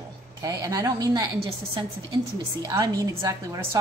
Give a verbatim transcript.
Okay, and I don't mean that in just a sense of intimacy. I mean exactly what I was talking